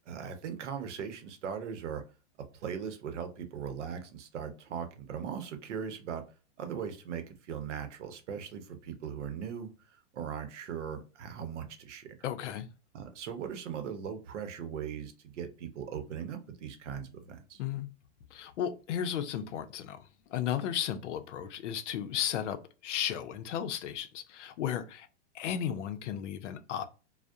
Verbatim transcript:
Uh, I think conversation starters or a playlist would help people relax and start talking, but I'm also curious about other ways to make it feel natural, especially for people who are new or aren't sure how much to share. Okay. Uh, so, what are some other low pressure ways to get people opening up at these kinds of events? Mhm. Well, here's what's important to know. Another simple approach is to set up show and tell stations where anyone can leave an